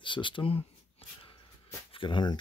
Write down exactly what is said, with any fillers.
system. I've got one hundred